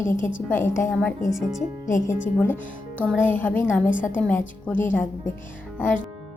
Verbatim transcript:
রেখেছি বা এটাই আমার এসেছে রেখেছি বলে তোমরা এভাবেই নামের সাথে ম্যাচ করিয়ে রাখবে। আর